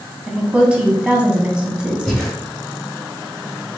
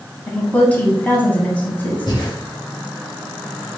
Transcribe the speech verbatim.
I can quote to you thousands of instances.